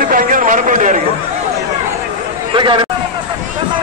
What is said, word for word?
ಮಾಡ್ಕೊಂಡಿದ್ದಾರೆ.